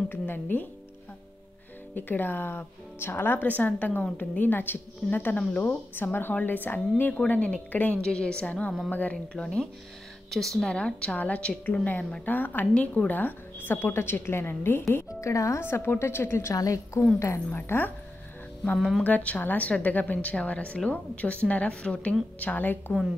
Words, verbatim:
ఉంటుందండి. ఇక్కడ చాలా ప్రశాంతంగా ఉంటుంది. నా చిన్నతనంలో సమ్మర్ హాలిడేస్ అన్నీ కూడా నేను ఇక్కడే ఎంజాయ్ చేశాను, అమ్మమ్మ గారి ఇంట్లోనే. చూస్తున్నారా, చాలా చెట్లు ఉన్నాయన్నమాట. అన్నీ కూడా సపోటా చెట్లేనండి. ఇక్కడ సపోటా చెట్లు చాలా ఎక్కువ ఉంటాయన్నమాట. మా అమ్మమ్మ గారు చాలా శ్రద్ధగా పెంచేవారు. అసలు చూస్తున్నారా, ఫ్రూటింగ్ చాలా ఎక్కువ ఉంది.